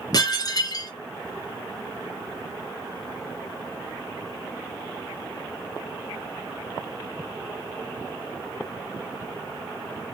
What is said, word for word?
(no speech)